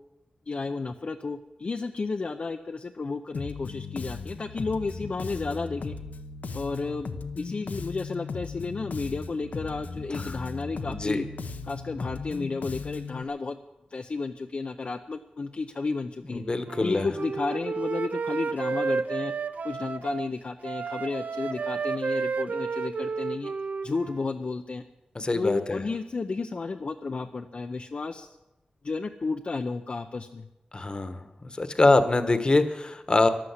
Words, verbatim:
या है वो नफ़रत हो, ये सब चीज़ें ज़्यादा एक तरह से प्रोवोक करने की कोशिश की जाती है ताकि लोग इसी बहाने ज़्यादा देखें। और इसी मुझे ऐसा लगता है इसीलिए ना मीडिया को लेकर आज एक धारणा भी काफ़ी, जी, खासकर भारतीय मीडिया को लेकर एक धारणा बहुत ऐसी बन चुकी है, नकारात्मक उनकी छवि बन चुकी है कि बिल्कुल। ये कुछ दिखा रहे हैं तो मतलब ये तो खाली ड्रामा करते हैं, कुछ ढंग का नहीं दिखाते हैं, खबरें अच्छे से दिखाते नहीं हैं, रिपोर्टिंग अच्छे से करते नहीं हैं, झूठ बहुत बोलते हैं। सही तो बात है। और ये इससे देखिए समाज में बहुत प्रभाव पड़ता है, विश्वास जो है ना टूटता है लोगों का आपस में। हाँ, सच कहा आपने देखिए अ